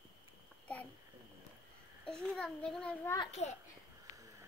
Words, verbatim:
Then, if you them, they're gonna rock it.